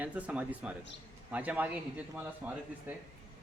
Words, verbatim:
यांचं समाधी स्मारक. माझ्या मागे हे जे तुम्हाला स्मारक दिसतंय